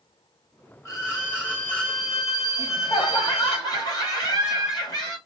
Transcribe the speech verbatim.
(no speech)